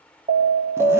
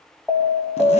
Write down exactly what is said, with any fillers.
(no speech)